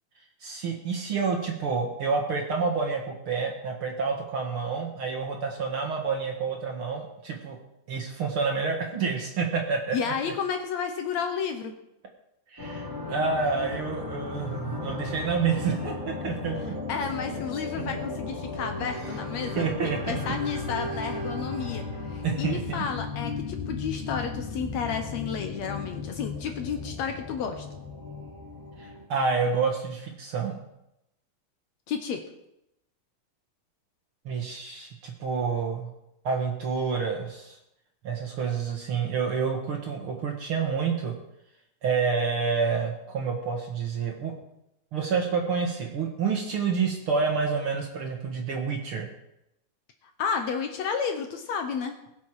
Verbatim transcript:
Se, e se eu, tipo, eu apertar uma bolinha com o pé, apertar outra com a mão, aí eu rotacionar uma bolinha com a outra mão, tipo, isso funciona melhor que isso. E aí, como é que você vai segurar o livro? Ah, eu, eu, eu deixei na mesa. É, mas o livro vai conseguir ficar aberto na mesa? Tem que pensar nisso, na ergonomia. E me fala, é, que tipo de história tu se interessa em ler, geralmente? Assim, tipo de história que tu gosta? Ah, eu gosto de ficção. Que tipo? Vixe, tipo, aventuras, essas coisas assim. Eu, eu curto, eu curtia muito, é, como eu posso dizer, o- você acha que vai conhecer, o- um estilo de história mais ou menos, por exemplo, de The Witcher. Ah, The Witcher é livro, tu sabe, né?